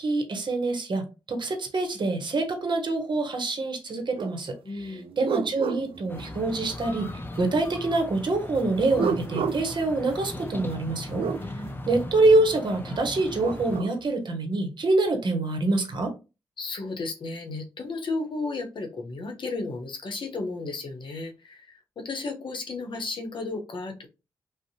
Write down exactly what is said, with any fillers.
式 エスエヌエス や特設ページで正確な情報を発信し続けてます。うん。デマ注意と表示したり、具体的な誤情報の例を挙げて訂正を促すこともありますよ。ネット利用者が正しい情報を見分けるために気になる点はありますか？そうですね。ネットの情報をやっぱりこう見分けるのは難しいと思うんですよね。私は公式の発信かどうかと